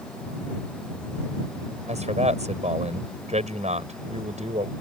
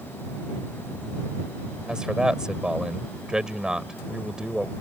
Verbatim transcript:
As for that, said Balin, dread you not, we will do what